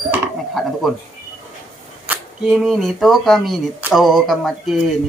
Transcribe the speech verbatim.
ไม่ขาดนะทุกคนกีมีนิโตกามีนิโตกามากีนิ